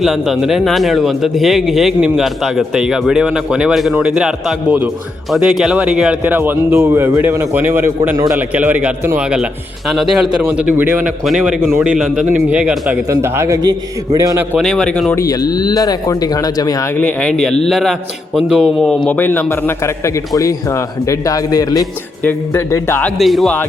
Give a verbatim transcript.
ಇಲ್ಲ ಅಂತಂದರೆ ನಾನು ಹೇಳುವಂಥದ್ದು ಹೇಗೆ ಹೇಗೆ ನಿಮ್ಗೆ ಅರ್ಥ ಆಗುತ್ತೆ. ಈಗ ವಿಡಿಯೋವನ್ನು ಕೊನೆವರೆಗೆ ನೋಡಿದರೆ ಅರ್ಥ ಆಗ್ಬೋದು. ಅದೇ ಕೆಲವರಿಗೆ ಹೇಳ್ತೀರಾ ಒಂದು ವಿಡಿಯೋವನ್ನು ಕೊನೆವರೆಗೂ ಕೂಡ ನೋಡಲ್ಲ, ಕೆಲವರಿಗೆ ಅರ್ಥನೂ ಆಗಲ್ಲ. ನಾನು ಅದೇ ಹೇಳ್ತಿರುವಂಥದ್ದು, ವಿಡಿಯೋವನ್ನು ಕೊನೆವರೆಗೂ ನೋಡಿಲ್ಲ ಅಂತಂದ್ರೆ ನಿಮ್ಗೆ ಹೇಗೆ ಅರ್ಥ ಆಗುತ್ತೆ ಅಂತ. ಹಾಗಾಗಿ ವಿಡಿಯೋವನ್ನು ಕೊನೆವರೆಗೂ ನೋಡಿ, ಎಲ್ಲರ ಅಕೌಂಟಿಗೆ ಹಣ ಜಮೆ ಆಗಲಿ ಆ್ಯಂಡ್ ಎಲ್ಲರ ಒಂದು ಮೊಬೈಲ್ ನಂಬರನ್ನು ಕರೆಕ್ಟಾಗಿ ಇಟ್ಕೊಳ್ಳಿ. ಡೆಡ್ ಆಗದೆ ಇರಲಿ, ಡೆಡ್ ಡೆಡ್ ಆಗದೆ ಇರುವ ಆ